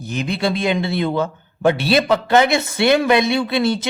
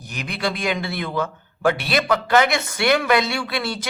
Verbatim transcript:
ये भी कभी एंड नहीं होगा, बट ये पक्का है कि सेम वैल्यू के नीचे